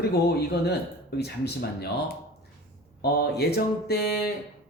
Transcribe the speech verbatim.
그리고 이거는 여기 잠시만요. 어, 예정 때